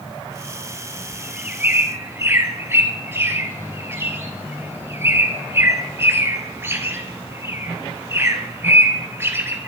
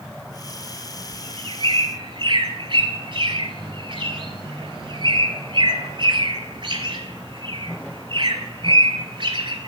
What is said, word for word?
(no speech)